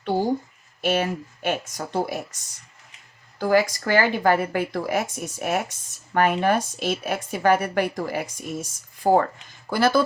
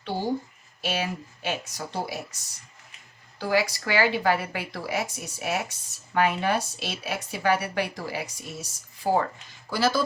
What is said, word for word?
two and x. So, two x. two x squared divided by two x is x minus eight x divided by two x is four. Kung natutunan